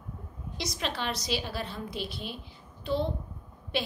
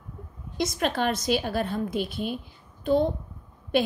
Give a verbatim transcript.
इस प्रकार से अगर हम देखें तो